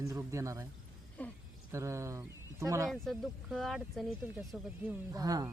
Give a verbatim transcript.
रूप देणार आहे. तर तुम्हाला दुःख अडचणी तुमच्या सोबत घेऊन जा.